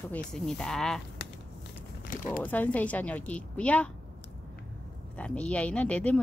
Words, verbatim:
보겠습니다. 그리고 선세이션 여기 있고요. 그 다음에 이 아이는 레드문